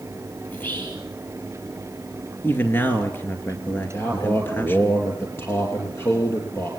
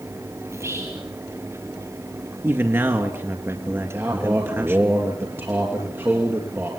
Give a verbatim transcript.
Even now I cannot recollect. Thou art war, the cough, and cold and bark.